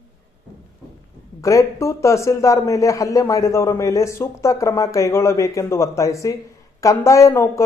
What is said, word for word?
grade two tahsildar ಮೇಲೆ ಹಲ್ಲೆ ಮಾಡಿದವರ ಮೇಲೆ ಸೂಕ್ತ ಕ್ರಮ ಕೈಗೊಳ್ಳಬೇಕೆಂದು ಒತ್ತಾಯಿಸಿ ಕಂದಾಯ ನೌಕರರು